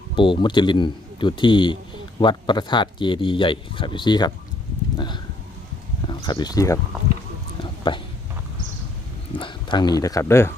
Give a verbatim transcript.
ปู่มุจลินอยู่ที่วัดพระธาตุเจดีย์ใหญ่ครับพี่ซี่ครับครับพี่ซี่ครับไปทางนี้นะครับเด้อ